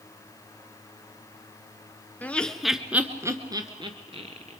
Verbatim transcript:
(no speech)